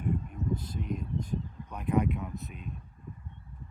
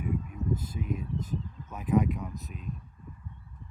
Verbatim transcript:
YouTube, you will see it like I can't see